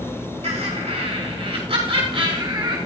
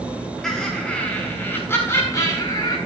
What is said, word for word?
(no speech)